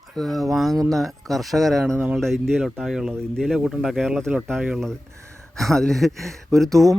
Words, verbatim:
വാങ്ങുന്ന കർഷകരാണ് നമ്മളുടെ ഇന്ത്യയിലൊട്ടാകെയുള്ളത്. ഇന്ത്യയിലെ കൂട്ടണ്ട കേരളത്തിലൊട്ടാകെയുള്ളത്. അതിൽ ഒരു തൂം